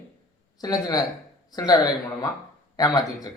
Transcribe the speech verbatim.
சின்ன சின்ன சில்லறை வேலைகள் மூலமாக ஏமாற்றிட்டு இருக்காங்க.